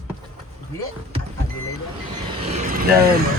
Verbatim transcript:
Dahil